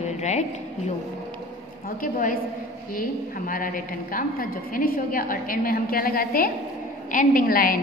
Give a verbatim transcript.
Will write you. Okay boys, ये हमारा written काम था जो फिनिश हो गया और एंड में हम क्या लगाते हैं, एंडिंग लाइन।